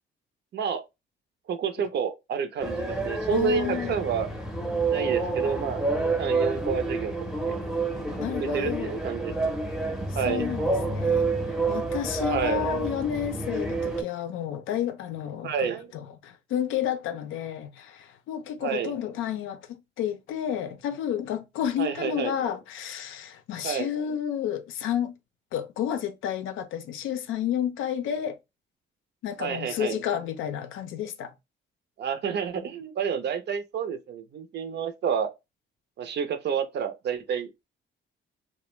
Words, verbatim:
まあ、ちょこちょこある感じですね。そんなにたくさんはないですけど、まあ、さん、よんこが授業を進めてるっていう感じです。はい。私がよねん生の時はもう大学あの、はい、文系だったので、もう結構ほとんど単位は取っていて、はい、多分学校に行ったのが、はいはいはい、まあ、週さん、ごは絶対なかったですね。週さん、よんかいで、なんかもう数時間みたいな感じでした。はいはいはい、あ、まあでも大体そうですよね。文系の人は、まあ、就活終わったら大体